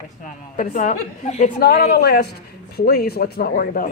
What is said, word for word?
It's not on the list. It's not on the list. Please, let's not worry about it.